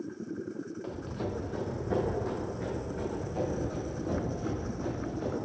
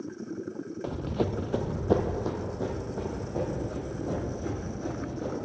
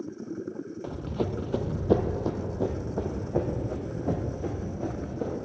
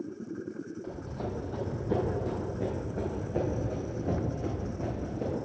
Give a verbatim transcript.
(no speech)